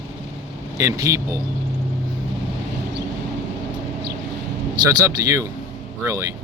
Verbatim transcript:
in people. So it's up to you, really.